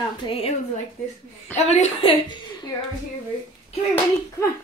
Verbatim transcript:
I'm playing. It was like this. Emily, you're over here, baby. Come here, buddy. Come on.